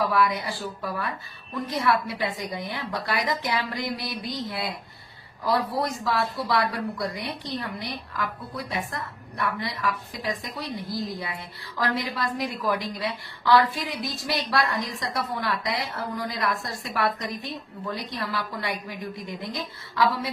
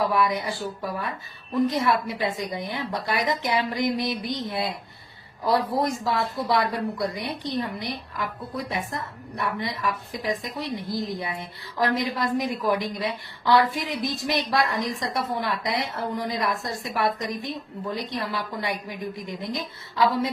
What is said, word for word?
पवार है, अशोक पवार, उनके हाथ में पैसे गए हैं, बकायदा कैमरे में भी है, और वो इस बात को बार बार मुकर रहे हैं कि हमने आपको कोई पैसा, आपने आपसे पैसे कोई नहीं लिया है, और मेरे पास में रिकॉर्डिंग है। और फिर बीच में एक बार अनिल सर का फोन आता है, और उन्होंने राज सर से बात करी थी, बोले कि हम आपको नाइट में ड्यूटी दे देंगे, अब हमें